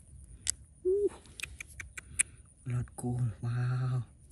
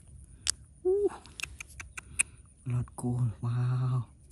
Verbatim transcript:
Ooh, not cool. Wow.